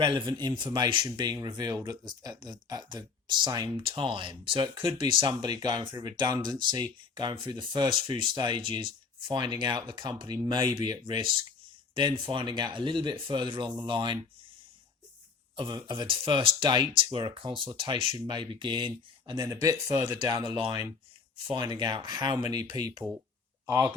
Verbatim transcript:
relevant information being revealed at the at the at the same time. So it could be somebody going through redundancy, going through the first few stages, finding out the company may be at risk, then finding out a little bit further along the line of a, of a first date where a consultation may begin, and then a bit further down the line finding out how many people are